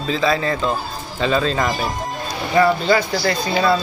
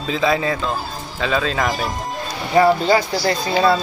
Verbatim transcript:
Bili tayo nito. Lalaroin natin. Nga, bigas, testing na namin.